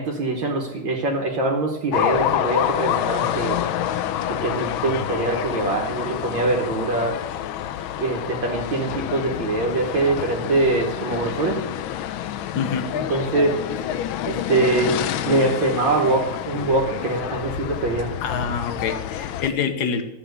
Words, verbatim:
Entonces echan los, echan, echaban unos fideos, y obviamente preguntaban que, que a ti te gustaría que llevar, yo le ponía verduras, este, también tienen tipos de fideos, ya que hay diferentes como grosores. Entonces, este, me llamaba wok, un wok que así lo pedía. Ah, ok. El, el, el